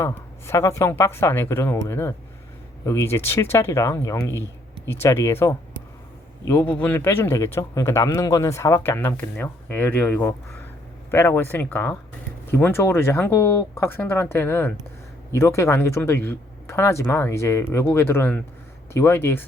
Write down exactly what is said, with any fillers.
사각형 박스 안에 그려놓으면은 여기 이제 칠 자리랑 영, 이 이 자리에서 이 부분을 빼주면 되겠죠. 그러니까 남는 거는 사밖에 안 남겠네요. 에어리어 이거 빼라고 했으니까. 기본적으로 이제 한국 학생들한테는 이렇게 가는 게 좀 더 편하지만 이제 외국 애들은 디와이디엑스